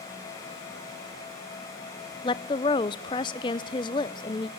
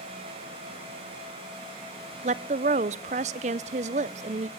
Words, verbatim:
Let the rose press against his lips, and he